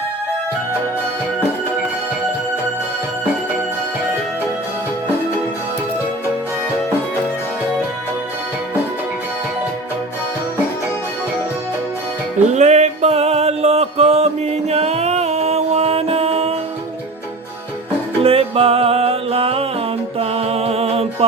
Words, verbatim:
Le baloko minyawana, le balantam